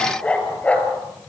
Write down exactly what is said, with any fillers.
(no speech)